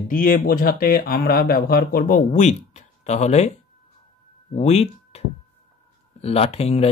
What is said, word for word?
দিয়ে বোঝাতে আমরা ব্যবহার করব উইথ। তাহলে উইথ লাঠি ইংরেজি